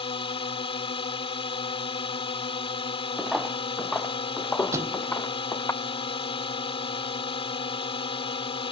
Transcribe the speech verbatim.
(no speech)